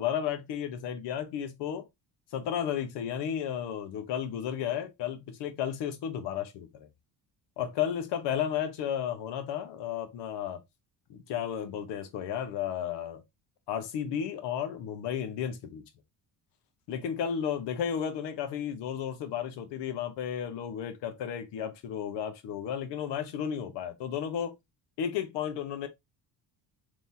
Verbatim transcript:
दोबारा बैठ के ये डिसाइड किया कि इसको सत्रह तारीख से, यानी जो कल गुजर गया है, कल पिछले कल से इसको दोबारा शुरू करेंगे। और कल इसका पहला मैच होना था अपना, क्या बोलते हैं इसको यार, आरसीबी और मुंबई इंडियंस के बीच में। लेकिन कल देखा ही होगा तूने, काफी जोर जोर से बारिश होती रही वहां पे, लोग वेट करते रहे कि अब शुरू होगा अब शुरू होगा, लेकिन वो मैच शुरू नहीं हो पाया। तो दोनों को एक एक पॉइंट उन्होंने